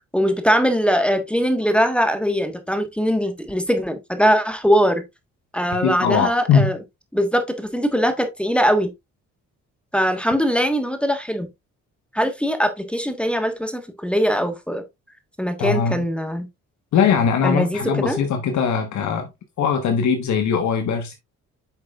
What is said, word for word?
ومش بتعمل كليننج لده عادية، انت بتعمل كليننج لسيجنال، فده حوار. آه اكيد طبعا. بعدها آه بالظبط التفاصيل دي كلها كانت تقيلة قوي، فالحمد لله يعني ان هو طلع حلو. هل في ابلكيشن تاني عملت مثلا في الكلية او في في مكان آه كان لا يعني انا كان عملت لذيذ حاجات وكده؟ بسيطه كده ك هو تدريب زي اليو اي بس.